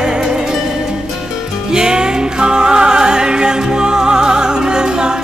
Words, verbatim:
眼看人忘了来